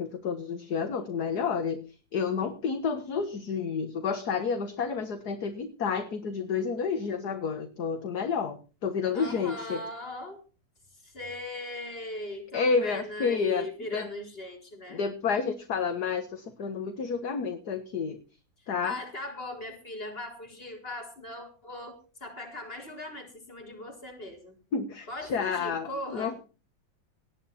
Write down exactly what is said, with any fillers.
pinto todos os dias, não, tu melhore. Eu não pinto todos os dias. Eu gostaria, gostaria, mas eu tento evitar e pinto de dois em dois dias agora. Tô, tô melhor. Tô virando gente. Aham, sei. Tô Ei, minha vendo aí, filha, virando de- gente, né? depois a gente fala mais, tô sofrendo muito julgamento aqui, tá? Ah, tá bom, minha filha, vá fugir, vá, senão eu vou sapecar mais julgamentos em cima de você mesmo. Pode fugir, Tchau. corra.